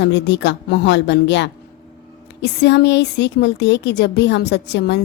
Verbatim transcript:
समृद्धि का माहौल बन गया। इससे हमें यही सीख मिलती है कि जब भी हम सच्चे मन